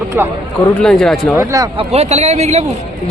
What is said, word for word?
కొరుట్ల నుంచి వచ్చినావా?